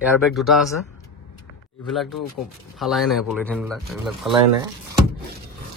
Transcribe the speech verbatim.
airbag দুটা আছে এইবিলাকতো ফালাই নাই পলিথিনবিলাক এইবিলাক ফালাই নাই